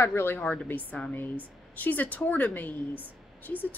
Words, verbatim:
tried really hard to be Siamese. She's a Tortoise. She's a